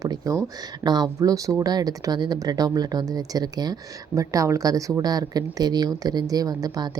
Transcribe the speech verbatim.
பிடிக்கும். நான் அவ்வளோ சூடாக எடுத்துகிட்டு வந்து இந்த ப்ரெட் ஆம்லெட் வந்து வச்சுருக்கேன். பட் அவளுக்கு அது சூடாக இருக்குதுன்னு தெரியும். தெரிஞ்சே வந்து பார்த்து